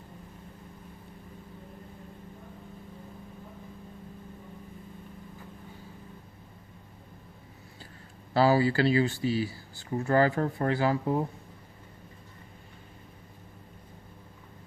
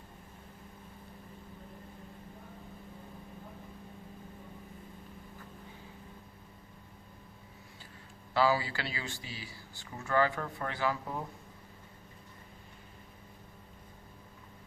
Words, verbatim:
Now you can use the screwdriver, for example.